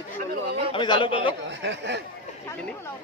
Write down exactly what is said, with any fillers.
আমি জালুক ললো এইখিনি